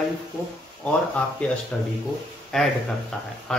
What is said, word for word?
Life को और आपके स्टडी को ऐड करता है।